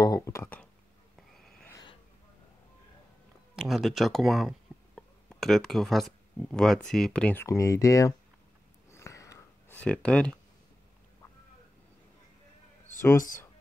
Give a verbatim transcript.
houkutat. Deci acum cred că v-ați prins cum e ideea. Setări. Sus.